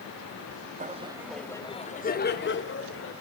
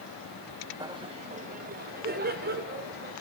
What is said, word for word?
(no speech)